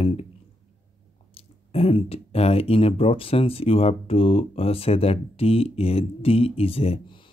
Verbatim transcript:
and and uh, in a broad sense you have to uh, say that D, uh, D is a